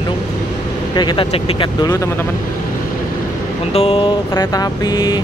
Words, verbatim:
Oke, kita cek tiket dulu teman-teman. Untuk kereta api